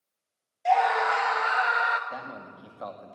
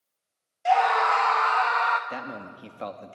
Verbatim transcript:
That moment, he felt that